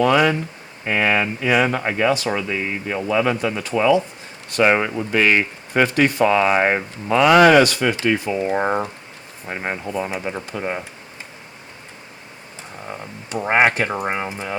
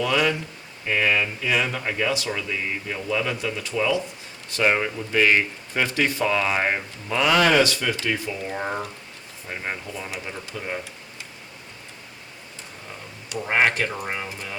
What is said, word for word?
one and N, I guess, or the, the eleventh and the twelfth. So it would be fifty-five minus fifty-four. Wait a minute, hold on, I better put a, a bracket around this.